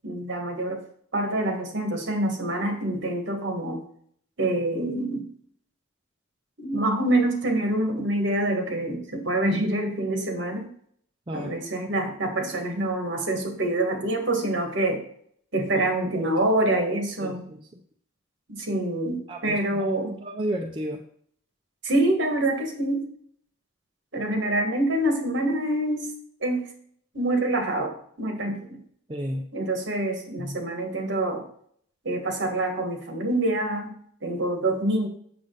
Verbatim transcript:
la mayor parte de las veces, entonces en la semana intento como eh, más o menos tener un, una idea de lo que se puede venir el fin de semana. A Claro. veces la- las personas no, no hacen sus pedidos a tiempo, sino que esperan a última hora y Sí, eso, sí, sí. sí, Ah, pero es un trabajo un pero trabajo divertido. sí, la verdad que sí. Pero generalmente en la semana es, es muy relajado, muy tranquilo. Sí, Entonces, en la semana intento eh, pasarla con mi familia. Tengo dos niños